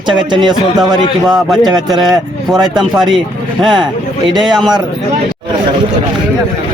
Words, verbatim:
বাচ্চা কাচ্চা নিয়ে চলতে পারি কিংবা বাচ্চা কাচ্চারা পড়াইতাম পারি, হ্যাঁ এটাই আমার